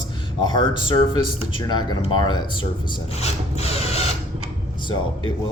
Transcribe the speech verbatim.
a hard surface that you're not going to mar that surface anymore. So it will